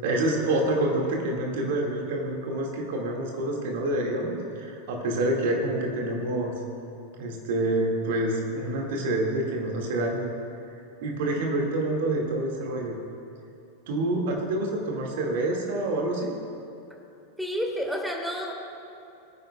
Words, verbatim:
Esa es otra conducta que no entiendo de mí también, cómo es que comemos cosas que no deberíamos, a pesar de que ya como que tenemos, este, pues, un antecedente de que nos hace daño. Y, por ejemplo, ahorita hablando de todo ese rollo, ¿tú a ti te gusta tomar cerveza o algo así? Sí, sí, o sea, no